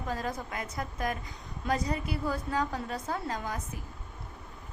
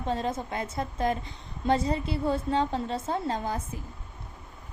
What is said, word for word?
पंद्रह सौ पचहत्तर, मजहर की घोषणा पंद्रह सौ नवासी।